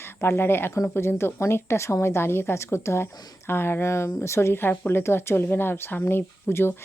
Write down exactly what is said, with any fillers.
পার্লারে এখনও পর্যন্ত অনেকটা সময় দাঁড়িয়ে কাজ করতে হয়, আর শরীর খারাপ করলে তো আর চলবে না, সামনেই পুজো,